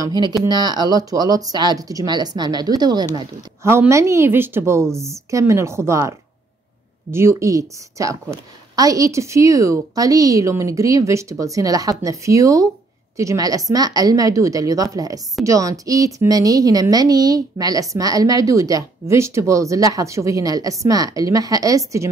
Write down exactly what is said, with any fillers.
هنا قلنا a lot و a lots عادة تجي مع الأسماء المعدودة وغير معدودة. How many vegetables؟ كم من الخضار do you eat؟ تأكل. I eat few قليل من green vegetables. هنا لاحظنا few تجي مع الأسماء المعدودة اللي يضاف لها اس. don't eat many هنا many مع الأسماء المعدودة. vegetables نلاحظ شوفي هنا الأسماء اللي معها اس تجي